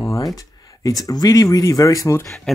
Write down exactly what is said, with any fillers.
All right. It's really, really very smooth. And